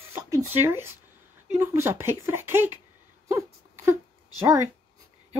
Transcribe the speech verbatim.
fucking serious? You know how much I paid for that cake? Sorry.